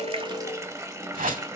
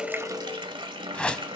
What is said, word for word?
(no speech)